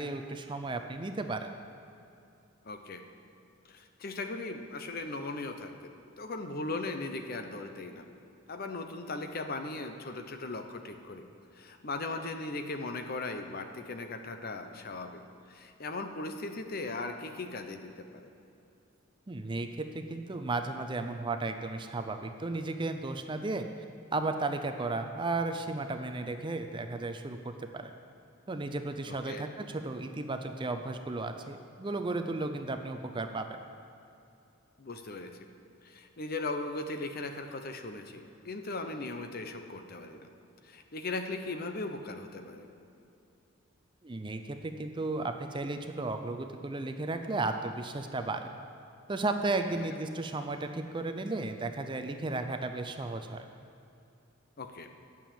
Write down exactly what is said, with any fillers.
একটু সময় আপনি নিতে পারেন। ওকে। চেষ্টা করি আসলে নমনীয় থাকতে। তখন ভুল হলে নিজেকে আর দোষ দেই না। আবার নতুন তালিকা বানিয়ে ছোট, ছোট লক্ষ্য ঠিক করি। মাঝে, মাঝে নিজেকে মনে করাই বাড়তি কেনাকাটাটা স্বাভাবিক। এমন পরিস্থিতিতে আর কি, কি কাজে দিতে পারে? হুম, এই ক্ষেত্রে কিন্তু মাঝে, মাঝে এমন হওয়াটা একদমই স্বাভাবিক। তো নিজেকে দোষ না দিয়ে আবার তালিকা করা আর সীমাটা মেনে রেখে দেখা যায় শুরু করতে পারেন। তো নিজের প্রতি ওকে। সদয় থাকলে ছোট ইতিবাচক যে অভ্যাসগুলো আছে, এগুলো গড়ে তুললেও কিন্তু আপনি উপকার পাবেন। বুঝতে পেরেছি। নিজের অগ্রগতি লিখে রাখার কথা শুনেছি। কিন্তু আমি নিয়মিত এসব করতে পারি না। লিখে রাখলে কিভাবে উপকার হতে পারে? হুম, এই ক্ষেত্রে কিন্তু আপনি চাইলে ছোট অগ্রগতিগুলো লিখে রাখলে আত্মবিশ্বাসটা বাড়ে। তো সপ্তাহে একদিন নির্দিষ্ট সময়টা ঠিক করে নিলে দেখা যায় লিখে রাখাটা বেশ সহজ হয়। ওকে।